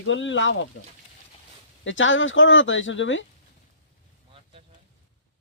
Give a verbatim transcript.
কি করলে লাভ হবে? এই চাষবাস করো না তো এইসব জমি?